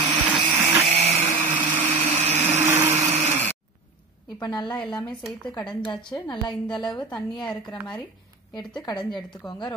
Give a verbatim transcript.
இப்போ நல்லா எல்லாமே சேர்த்து கடைஞ்சாச்சு. நல்லா இந்த அளவு தண்ணியாக இருக்கிற மாதிரி எடுத்து கடைஞ்சி எடுத்துக்கோங்க.